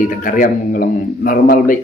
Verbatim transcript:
Kita karya mengelam normal baik